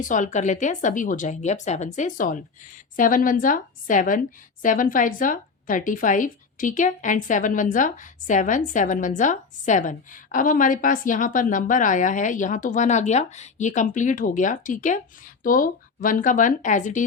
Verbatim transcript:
Solve कर लेते हैं, सभी हो जाएंगे अब सेवन से सॉल्व। सेवन वन जा सेवन, सेवन फाइव जा थर्टी फाइव, ठीक है, एंड सेवन वन जा सेवन, सेवन वन जा सेवन। अब हमारे पास यहाँ पर नंबर आया है, यहाँ तो वन आ गया, ये कंप्लीट हो गया, ठीक है। तो वन का वन एज इट इज